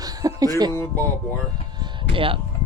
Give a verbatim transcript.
Dealing with barbed wire. Yeah.